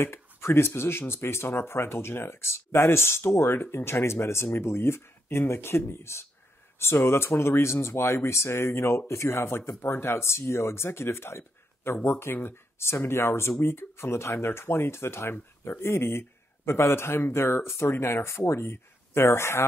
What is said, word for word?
predispositions based on our parental genetics. That is stored in Chinese medicine, we believe, in the kidneys. So that's one of the reasons why we say, you know, if you have like the burnt out C E O executive type, they're working seventy hours a week from the time they're twenty to the time they're eighty, but by the time they're thirty-nine or forty, they're half